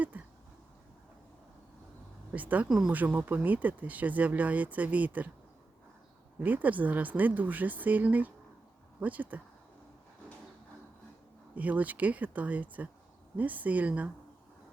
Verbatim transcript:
Ось так ми можемо помітити, що з'являється вітер. Вітер зараз не дуже сильний. Бачите? Гілочки хитаються не сильно.